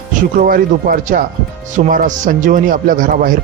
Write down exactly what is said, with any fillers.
शुक्रवारी दुपारच्या सुमारास संजीवनी आपल्या घराबाहेर